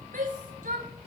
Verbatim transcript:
Mister